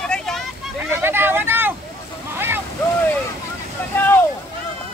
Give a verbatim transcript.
Bắt đầu, bắt đầu. Mở không? Rồi. Bắt đầu.